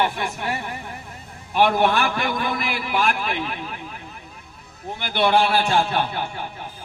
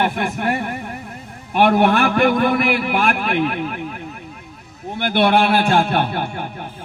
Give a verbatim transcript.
Office में, और वहां पे उन्होंने एक बात कही, वो मैं दोहराना चाहता हूं।